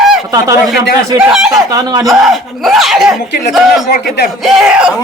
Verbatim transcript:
Tataanin ng presyo. Tataanin nga nila. Mungkin na tingnan market there.